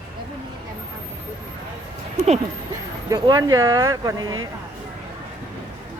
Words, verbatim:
แล้วพรุ่งนี้แต่มาทำกับชุดเดี๋ยวอ้วนเยอะกว่านี้